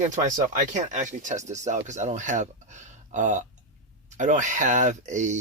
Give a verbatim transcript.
to myself, I can't actually test this out because I don't have, uh, I don't have a